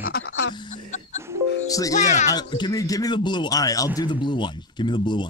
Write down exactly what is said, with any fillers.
So yeah, I, give me give me the blue. All right, I'll do the blue one. Give me the blue one.